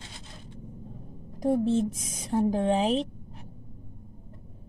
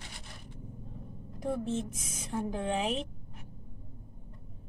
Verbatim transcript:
two beads on the right,